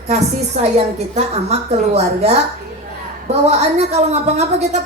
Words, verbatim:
kasih sayang kita sama keluarga. Bawaannya kalau ngapa-ngapa kita